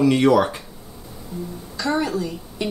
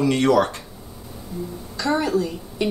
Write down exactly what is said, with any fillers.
New York. Currently in